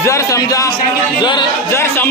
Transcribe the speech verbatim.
जर समजा जर जर